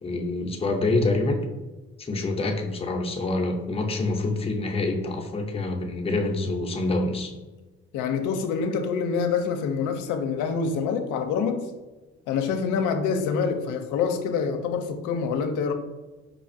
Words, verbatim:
الأسبوع الجاي تقريبا. مش مش متأكد بصراحة، بس هو الماتش المفروض فيه النهائي بتاع أفريقيا بين بيراميدز وصن داونز. يعني تقصد ان انت تقول لي ان هي داخله في المنافسه بين الاهلي والزمالك وعلى بيراميدز؟ انا شايف انها معديه الزمالك، فهي خلاص كده يعتبر في القمه، ولا انت ايه رأيك؟